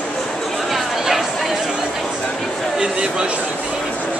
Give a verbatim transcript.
In the brochure.